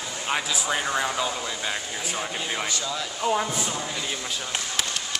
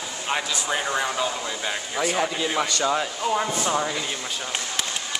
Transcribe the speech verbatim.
I just ran around all the way back here. Oh, you so had to get my shot? Oh, I'm sorry. I had to get my shot.